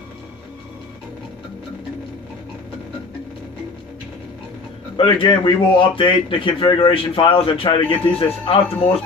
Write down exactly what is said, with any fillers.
But again, we will update the configuration files and try to get these as optimal as